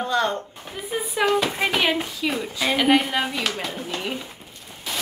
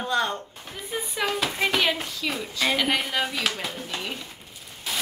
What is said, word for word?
Hello. This is so pretty and cute, and, and I love you, Melanie.